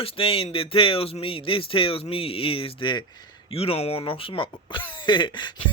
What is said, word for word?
First thing that tells me, this tells me is that you don't want no smoke.